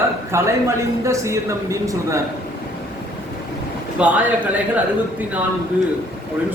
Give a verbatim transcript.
கலைமலிந்த சீர்நம்பின்னு சொல்றார். இப்ப ஆய கலைகள் அறுபத்தி நான்கு அப்படின்னு